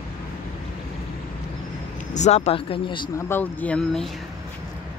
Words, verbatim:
Запах, конечно, обалденный.